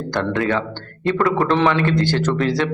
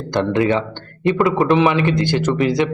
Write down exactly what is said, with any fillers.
తండ్రిగా ఇప్పుడు కుటుంబానికి దిశ చూపించే